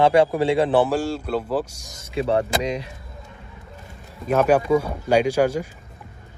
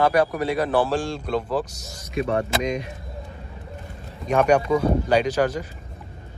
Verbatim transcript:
यहाँ पे आपको मिलेगा नॉर्मल ग्लोव बॉक्स के बाद में यहाँ पे आपको लाइटर चार्जर,